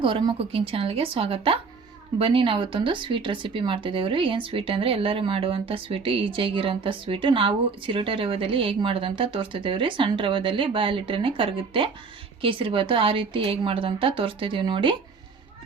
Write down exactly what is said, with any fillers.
Gowramma cooking ಚಾನಲ್ಗೆ ಸ್ವಾಗತ. ಬನ್ನಿ ನಾವತ್ತೊಂದು ಸ್ವೀಟ್ ರೆಸಿಪಿ ಮಾಡ್ತಿದ್ದೇವ್ರಿ. ಏನು ಸ್ವೀಟ್ ಅಂದರೆ ಎಲ್ಲರೂ ಮಾಡುವಂಥ ಸ್ವೀಟು, ಈಜಿಯಾಗಿರೋಂಥ ಸ್ವೀಟು. ನಾವು ಚಿರೋಟ ರವದಲ್ಲಿ ಹೇಗೆ ಮಾಡೋದಂತ ತೋರಿಸ್ತಿದ್ದೇವ್ರಿ. ಸಣ್ಣ ರವದಲ್ಲಿ ಬಾಯಲ್ಲಿಟ್ರೆ ಕರಗುತ್ತೆ ಕೇಸರಿ ಬಾತು, ಆ ರೀತಿ ಹೇಗೆ ಮಾಡೋದಂತ ತೋರಿಸ್ತಿದ್ದೀವಿ ನೋಡಿ.